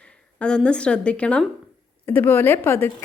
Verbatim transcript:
അതൊന്ന് ശ്രദ്ധിക്കണം. ഇതുപോലെ പതുക്കെ